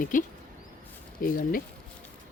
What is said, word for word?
ఇగండి